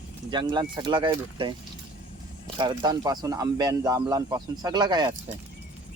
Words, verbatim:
जंगलात सगळं काय भेटतंय. कर्दांपासून आंब्यान जांभळांपासून सगळं काय असतंय.